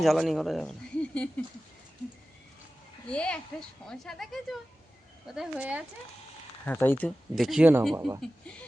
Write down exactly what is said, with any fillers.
জ্বালানি করা যাবে না। এ একটা সমস্যা দেখেছো কোথায় হয়ে আছে? হ্যাঁ তাই তো দেখিও না বাবা।